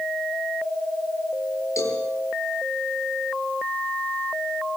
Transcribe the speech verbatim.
(no speech)